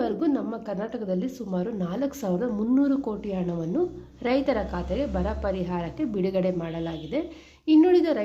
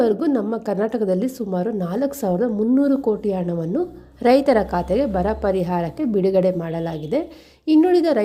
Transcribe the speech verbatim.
ಇದುವರೆಗೂ ನಮ್ಮ ಕರ್ನಾಟಕದಲ್ಲಿ ಸುಮಾರು ನಾಲ್ಕು ಸಾವಿರದ ಮುನ್ನೂರು ಕೋಟಿ ಹಣವನ್ನು ರೈತರ ಖಾತೆಗೆ ಬರ ಪರಿಹಾರಕ್ಕೆ ಬಿಡುಗಡೆ ಮಾಡಲಾಗಿದೆ. ಇನ್ನುಳಿದ